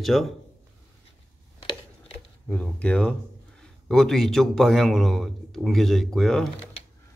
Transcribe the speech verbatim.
그죠? 이거 볼게요. 이것도 이쪽 방향으로 옮겨져 있고요.